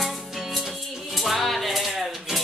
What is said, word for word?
(no speech)